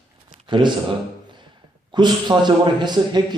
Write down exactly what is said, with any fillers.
그래서 구속사적으로 해석했기